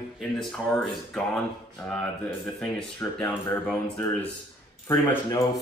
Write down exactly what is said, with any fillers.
in this car is gone. Uh, the, the thing is stripped down bare bones. There is pretty much no